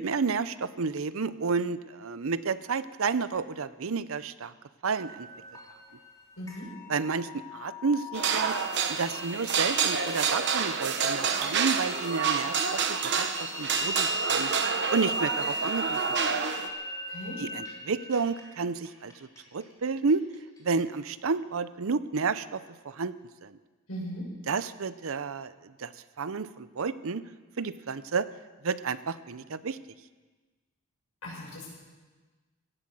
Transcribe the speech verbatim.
Mehr Nährstoffen leben und äh, mit der Zeit kleinere oder weniger starke Fallen entwickelt haben. Mhm. Bei manchen Arten sieht man, dass sie nur selten oder gar keine Beute mehr fangen, weil sie mehr Nährstoffe direkt aus dem Boden bekommen und nicht mehr darauf angewiesen sind. Die Okay. Entwicklung kann sich also zurückbilden, wenn am Standort genug Nährstoffe vorhanden sind. Mhm. Das wird äh, das Fangen von Beuten für die Pflanze wird einfach weniger wichtig. Also das